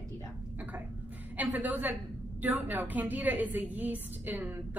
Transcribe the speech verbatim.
Candida. Okay. And for those that don't know, Candida is a yeast in the